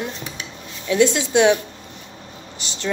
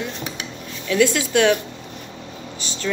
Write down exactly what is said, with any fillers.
And this is the strap.